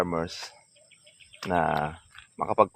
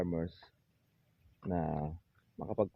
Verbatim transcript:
farmers na makapag